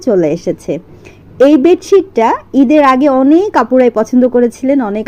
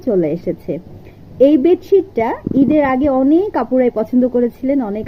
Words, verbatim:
চলে এসেছে। এই বেডশিটটা ঈদের আগে অনেক আপুরাই পছন্দ করেছিলেন, অনেক